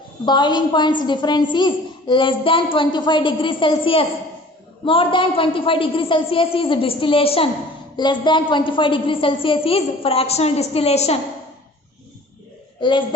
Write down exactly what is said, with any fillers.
Boiling point's difference is less than twenty-five degrees Celsius. More than twenty-five degrees Celsius is distillation. Less than twenty-five degrees Celsius is fractional distillation. Less